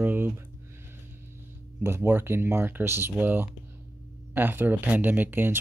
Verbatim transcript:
probe with working markers as well. After the pandemic ends,